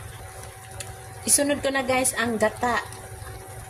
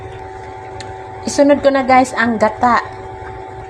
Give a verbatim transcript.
Isunod ko na guys ang gata.